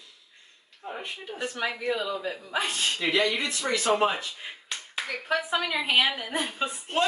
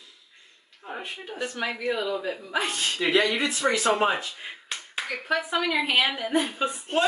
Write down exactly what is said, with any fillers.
Oh, she does. This might be a little bit much. Dude, yeah, you did spray so much. Okay, put some in your hand and then we'll see. What?